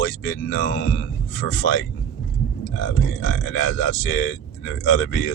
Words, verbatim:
always been known for fighting. I mean, I, and as I've said in the other videos,